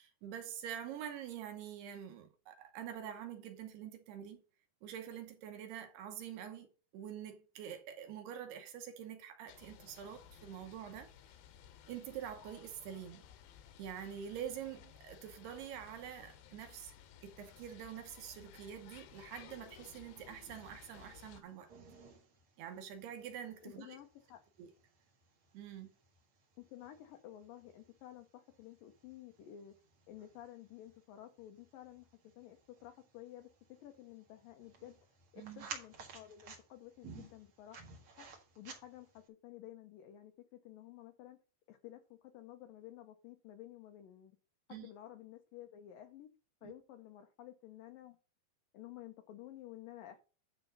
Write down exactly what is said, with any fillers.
بس عمومًا يعني آمم، أنا بادعّمِك جدًا في اللي أنتِ بتعمليه، وشايفة اللي أنتِ بتعمليه ده عظيم أوي، وإنِّك آآ، مجرد إحساسِك إنِّك حققتِ انتصارات في الموضوع ده، أنتِ كده على الطريق السليم، يعني لازم تفضلي على نفس التفكير ده ونفس السلوكيات دي لحد ما تحسي إن أنتِ أحسن وأحسن وأحسن مع الوقت، يعني باشجعِك جدًا إنِّك أنتِ تفضلي معاكِ في حق. الطريق. إمم. أنتِ معاكِ حق والله، أنتِ فعلًا صح في اللي أنتِ قُلتيه آآ، إن فعلًا دي انتصارات ودي فعلًا محسساني إحساس راحة شوية، بس فكرة اللي مزهقني بجد إحساس إمم. الانتقاد، الانتقاد وِحِش جدًا بصراحة، ودي حاجة محسساني دايمًا بيه، يعني فكرة إن هُم مثلًا اختلاف في وجهات النظر ما بيننا بسيط، ما بيني وما بين حد إمم. من أقرب الناس ليّا زي أهلي، إمم. فيوصل لمرحلة إن أنا إن هُم ينتقدوني وإن أنا